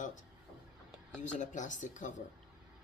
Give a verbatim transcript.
out using a plastic cover.